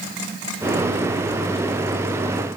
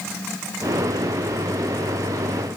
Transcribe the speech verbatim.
(no speech)